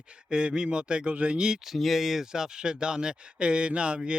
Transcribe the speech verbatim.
mimo tego, że nic nie jest zawsze dane na wierzch.